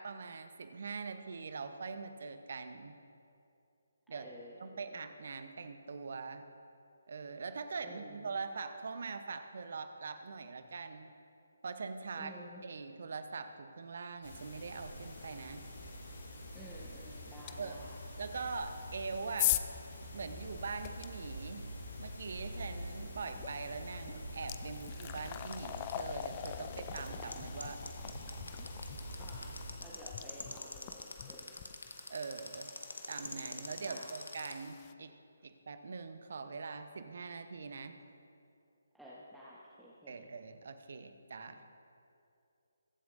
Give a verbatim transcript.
ประมาณ สิบห้า นาที เราค่อยมาเจอกัน เดี๋ยวต้องไปอาบน้ำแต่งตัว เออ แล้วถ้าเกิดมีโทรศัพท์เข้ามาฝากเธอรอรับหน่อยแล้วกัน เพราะฉันชาอืร์จไอ้ม โทรศัพท์อยู่ข้างล่างอะฉันไม่ได้เอาขึ้นไปนะ อืม ๆ ไเออ ด้ ๆ แล้วก็เอลฟ์อะ เหมือนอยู่บ้านพี่หมี เมื่อกี้ฉันปล่อยไปแล้วนางแอบไปมุดอยู่บ้านพี่หมี เธอ เธอต้องไปตามกลับมาด้วย อ่า ก็เดี๋ยวไปเอามันมาคืน เออ ตามนั้น แล้วเดี๋ยวเจอกันอีก อีกแป๊บหนึ่ง ขอเวลา สิบห้า นาทีนะ เออ ได้ โอเค เออ ๆ โอเคจ้ะ